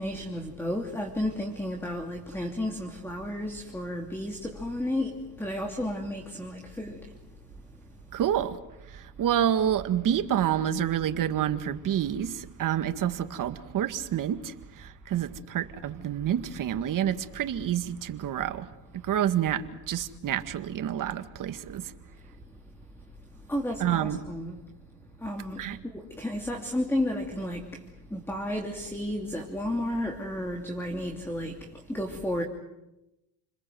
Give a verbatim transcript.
combination of both. I've been thinking about like planting some flowers for bees to pollinate, but I also want to make some like food. Cool. Well, bee balm is a really good one for bees. Um, it's also called horse mint because it's part of the mint family, and it's pretty easy to grow. It grows nat just naturally in a lot of places. Oh, that's um, awesome. Um, can, is that something that I can like buy the seeds at Walmart, or do I need to like go for it?